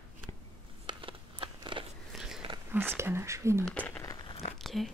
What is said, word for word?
Dans ce cas-là, je vais noter. Ok.